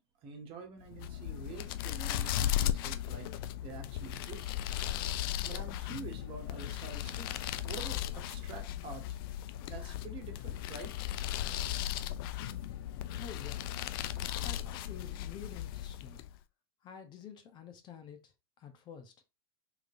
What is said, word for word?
I enjoy when I can see realistic animations like they actually do. But I'm curious about other styles too. What about abstract art? That's pretty different, right? Oh yeah, that's really really interesting. I didn't understand it at first,